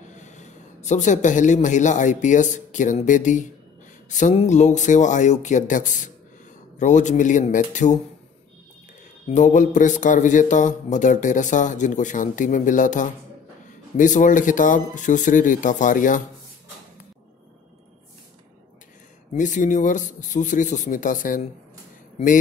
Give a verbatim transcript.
सबसे पहली महिला I P S Kiran Bedi, संघ लोक सेवा आयोग की अध्यक्ष रोज मिलियन मैथ्यू, नोबेल पुरस्कार विजेता मदर टेरेसा जिनको शांति में मिला था, मिस वर्ल्ड खिताब सुश्री रीता फारिया, मिस यूनिवर्स सुश्री सुष्मिता सेन,